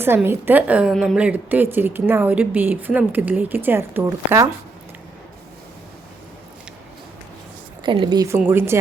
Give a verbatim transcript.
സമയത്ത് നമ്മൾ എടുത്ത് വെച്ചിരിക്കുന്ന ആ ഒരു ബീഫ് നമുക്കിതിലേക്ക് ചേർത്ത് കൊടുക്കാം. കണ്ടില്ലേ, ബീഫും കൂടി